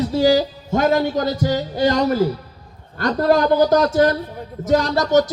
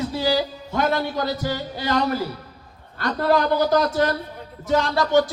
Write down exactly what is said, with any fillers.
দিয়ে হয়রানি করেছে এই আওয়ামী লীগ। আপনারা অবগত আছেন যে আমরা